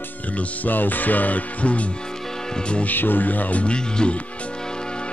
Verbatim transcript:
and the Southside crew. We're gonna show you how we look.